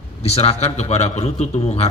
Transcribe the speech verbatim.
diserahkan kepada penuntut umum